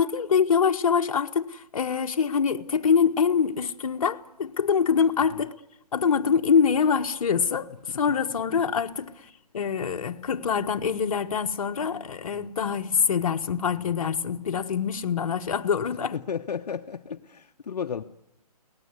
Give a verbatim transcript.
değil de yavaş yavaş artık, eee, şey, hani, tepenin en üstünden kıdım kıdım artık adım adım inmeye başlıyorsun. Sonra sonra artık, eee, kırklardan ellilerden sonra, eee, daha hissedersin, fark edersin. Biraz inmişim ben aşağı doğru da. Dur bakalım.